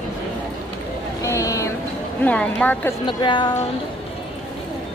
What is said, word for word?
And more markers on the ground.